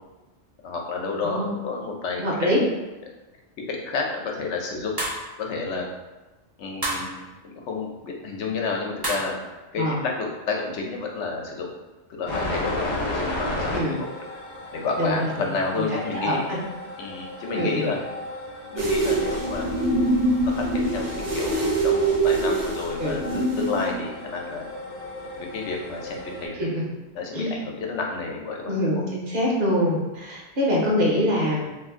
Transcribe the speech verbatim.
hoặc là đâu đó Ồ, có một vài hợp cái cách lý. cái cách khác là có thể là sử dụng, có thể là, ừm, mình cũng không biết hình dung như nào, nhưng mà thực ra là cái Ờ. tác dụng tác dụng chính nó vẫn là sử dụng, tức là phải thấy Ừm. để quảng Cho bá nên phần nào thôi chứ mình nghĩ ừm, chứ mình nghĩ là mình nghĩ là nếu mà nó phát triển theo cái kiểu trong vài năm vừa rồi và Ừm. tương tương lai thì khả năng là với cái việc mà xem truyền hình nó sẽ bị ảnh hưởng rất là nặng nề bởi bởi cái Ừm, bộ chính xác luôn. Thế bạn có nghĩ là